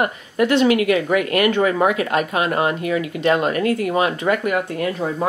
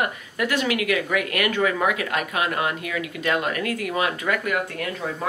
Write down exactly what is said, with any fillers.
That doesn't mean you get a great Android Market icon on here and you can download anything you want directly off the Android Market.